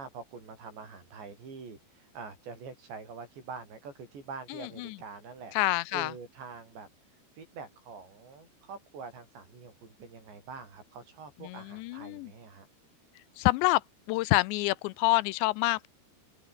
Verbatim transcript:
พอคุณมาทำอาหารไทยที่อ่าจะเรียกใช้คำว่าที่บ้านไหมก็คือที่บ้านอืที่อเมมริกานั่นแหละๆคื่ะอๆทางแบบฟีดแบ็กของครอบครัวทางสามีของคุณเป็นยังไงบ้างครับเขาชอบพวอืกอาหารไทยมไหมอะครับสำหรับโอ้โฮสามีกับคุณพ่อนี่ชอบมาก